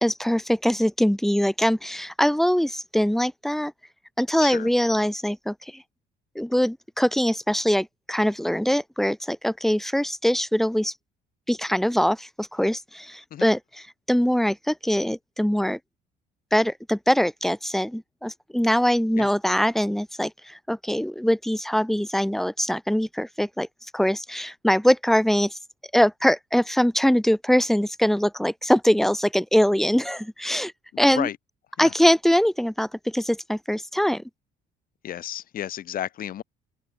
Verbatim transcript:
as perfect as it can be. Like I'm I've always been like that until I Sure. realized like, okay, with cooking especially I kind of learned it where it's like, okay, first dish would always be kind of off, of course, Mhm. but the more I cook it, the more better the better it gets, and of now I Yeah. know that, and it's like, okay, with these hobbies I know it's not going to be perfect. Like of course my wood carving, it's uh, per- if I'm trying to do a person it's going to look like something else, like an alien. And Right. I Yeah. can't do anything about that because it's my first time. Yes. Yes, exactly. And